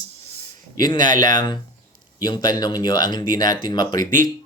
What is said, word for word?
Yun nga lang, yung tanong nyo, ang hindi natin ma-predict